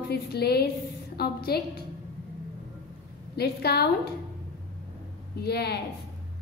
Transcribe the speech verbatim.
is less object. Let's count. Yes,